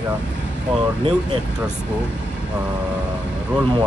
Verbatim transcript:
और new actors को role